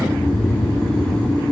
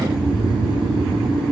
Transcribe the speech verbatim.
(no speech)